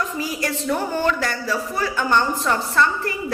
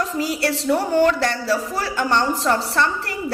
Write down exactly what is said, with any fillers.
of me is no more than the full amounts of something